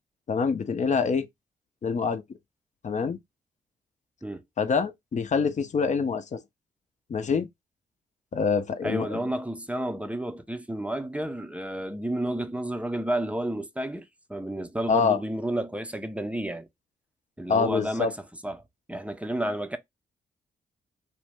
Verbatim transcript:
تمام، بتنقلها إيه للمؤجل. تمام، مم. فده بيخلي فيه سهولة إيه للمؤسسة. ماشي. آه ف... ايوه، اللي هو نقل الصيانه والضريبه والتكليف للمؤجر، آه، دي من وجهه نظر الراجل بقى اللي هو المستاجر، فبالنسبه له برضه اه دي مرونه كويسه جدا ليه يعني، اللي اه هو ده بالظبط. مكسب في صالحه. يعني احنا اتكلمنا عن مكان